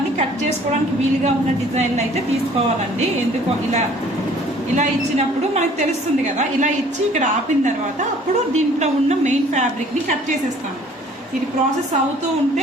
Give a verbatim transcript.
Cut చేసుకోవడానికి వీలుగా ఉన్న డిజైన్ అయితే తీసుకోవాలండి. ఎందుకో ఇలా ఇలా ఇచ్చినప్పుడు మనకు తెలుస్తుంది కదా. ఇలా ఇచ్చి ఇక్కడ ఆపిన తర్వాత అప్పుడు దీంట్లో ఉన్న మెయిన్ ఫ్యాబ్రిక్ ని కట్ చేసేస్తాను. ఇది ప్రాసెస్ అవుతూ ఉంటే